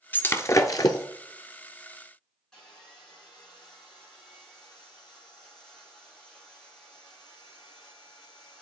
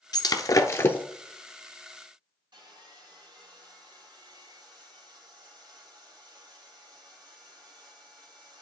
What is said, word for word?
(no speech)